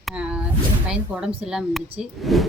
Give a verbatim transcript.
என் பையனுக்கு உடம்பு சரியில்லாமல் இருந்துச்சு.